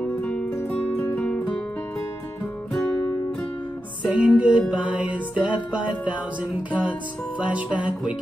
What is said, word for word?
Saying goodbye is death by a thousand cuts. Flashback, waking